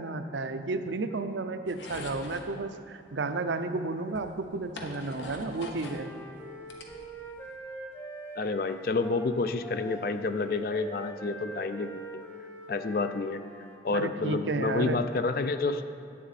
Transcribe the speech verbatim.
आता है, ये थोड़ी नहीं कहूँगा मैं कि अच्छा गाओ, मैं तो बस गाना गाने को बोलूँगा, आपको खुद अच्छा गाना होगा ना, वो चीज़ है। अरे भाई चलो वो भी कोशिश करेंगे भाई, जब लगेगा कि गाना चाहिए तो गाएंगे भी, ऐसी बात नहीं है। और मतलब मैं वही बात कर रहा था कि जो